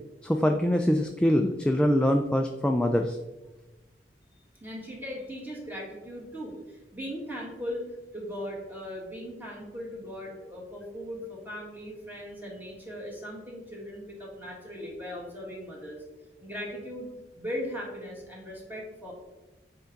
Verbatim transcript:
So forgiveness is a skill children learn first from mothers. And she te- teaches gratitude too, being thankful to god uh, being thankful to god uh, for food, for family, friends, and nature is something children pick up naturally by observing mothers. Gratitude build happiness and respect for